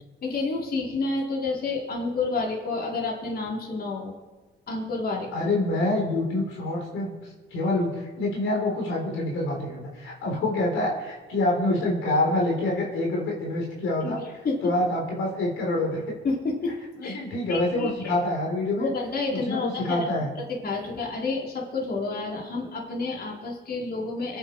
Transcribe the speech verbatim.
मैं कह रही हूँ सीखना है तो जैसे अंकुर वारिक को अगर आपने नाम सुना हो, अंकुर वारिक। अरे मैं यूट्यूब शॉर्ट्स पे केवल, लेकिन यार वो कुछ हाइपोथेटिकल बातें करता है। अब वो कहता है कि आपने उस टाइम कार ना लेके अगर एक रुपए इन्वेस्ट किया होता तो आज आपके पास एक करोड़ होते। लेकिन ठीक है, वैसे वो नहीं, सिखाता है हर वीडियो वो में, बंदा कुछ इतना ना कुछ होता है, सिखाता है। इतना सिखा चुका है। अरे सबको छोड़ो यार, हम अपने आपस के लोगों में